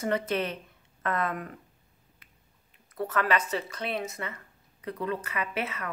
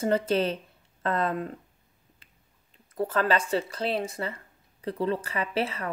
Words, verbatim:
nó chê cú khám bác sự cleanse nèคือกูลูกค้าไปเฮา